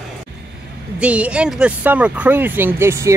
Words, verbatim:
The endless summer cruising this year